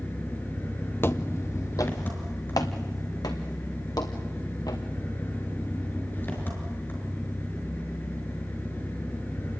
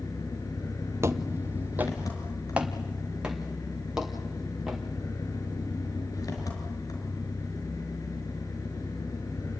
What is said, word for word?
(no speech)